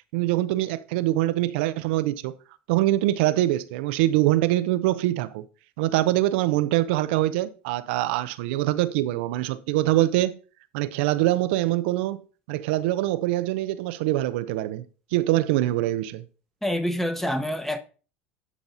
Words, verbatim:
কিন্তু যখন তুমি এক থেকে দু ঘন্টা তুমি খেলার সময় দিচ্ছ, তখন কিন্তু তুমি খেলাতেই ব্যস্ত, এবং সেই দু ঘন্টা কিন্তু তুমি পুরো ফ্রি থাকো। এবং তারপর দেখবে তোমার মনটা একটু হালকা হয়ে যায়। আর তা- আর শরীরের কথা তো কি বলবো, মানে সত্যি কথা বলতে মানে খেলাধুলার মতো এমন কোনো মানে খেলাধুলা কোনো অপরিহার্য নেই যে তোমার শরীর ভালো করতে পারবে। কি তোমার কি মনে হয় বলো এই বিষয়ে? হ্যাঁ, এই বিষয়ে হচ্ছে আমিও